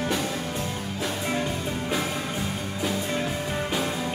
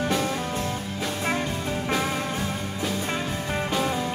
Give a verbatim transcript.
(no speech)